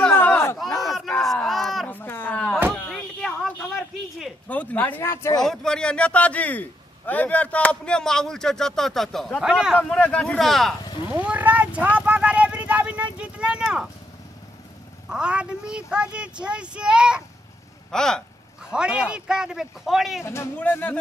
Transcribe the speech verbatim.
नमस्कार नमस्कार नमस्कार। फील्ड के हाल खबर की छे? बहुत बढ़िया छे, बहुत बढ़िया नेताजी। एहि बेर त अपने माहौल छे जत तत जत मोरे गाड़ी मुर्रा छाप अगर एवरी दाबी नहीं जीतले न आदमी का जे छे से हां खड़ेरी कह देबे खड़े मुरे न